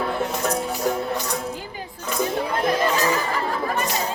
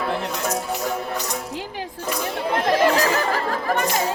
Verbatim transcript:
हे